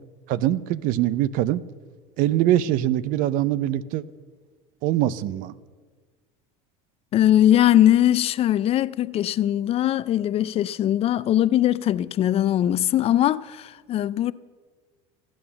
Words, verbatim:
kadın, kırk yaşındaki bir kadın elli beş yaşındaki bir adamla birlikte olmasın mı? Ee, Yani şöyle kırk yaşında elli beş yaşında olabilir tabii ki neden olmasın ama e, bu